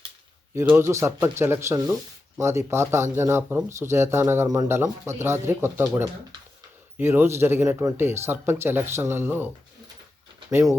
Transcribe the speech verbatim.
ఈరోజు సర్పంచ్ ఎలక్షన్లు. మాది పాత అంజనాపురం, సుజాతానగర్ మండలం, భద్రాద్రి కొత్తగూడెం. ఈరోజు జరిగినటువంటి సర్పంచ్ ఎలక్షన్లలో మేము